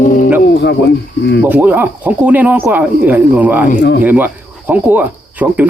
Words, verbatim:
แล้วครับผมบอกโหของกูแน่นอนกว่าเห็นว่าเห็นว่าของกูสองจุด